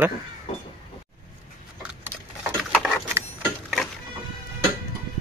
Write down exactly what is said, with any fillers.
Đó.